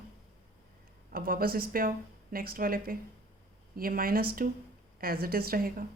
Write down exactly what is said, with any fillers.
अब वापस इस पे आओ नेक्स्ट वाले पे, ये minus two as it is रहेगा,